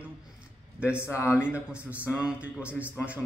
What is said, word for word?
dessa linda construção, o que vocês estão achando